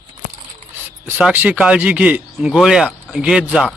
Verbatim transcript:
साक्षी काळजी घे, गोळ्या घेत जा.